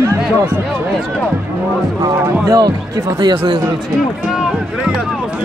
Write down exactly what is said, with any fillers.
No, che fate io sono dietro il cielo?